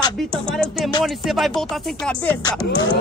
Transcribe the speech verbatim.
Habita vários demônios, cê vai voltar sem cabeça.